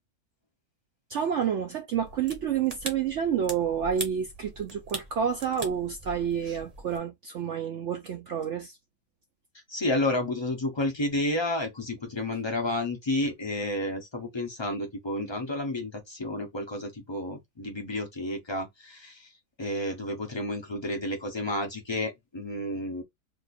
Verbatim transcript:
Ciao Manu, senti, ma quel libro che mi stavi dicendo, hai scritto giù qualcosa o stai ancora, insomma, in work in progress? Sì, allora ho buttato giù qualche idea e così potremmo andare avanti e stavo pensando tipo intanto all'ambientazione, qualcosa tipo di biblioteca, eh, dove potremmo includere delle cose magiche, mm,